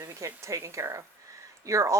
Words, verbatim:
to be taken care of. You're